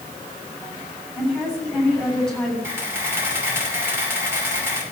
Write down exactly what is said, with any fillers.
And has he any other type of